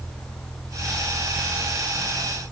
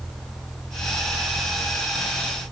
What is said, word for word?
(no speech)